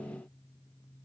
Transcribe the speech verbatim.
(no speech)